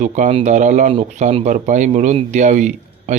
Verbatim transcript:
दुकानदाराला नुकसान भरपाई मिळवून द्यावी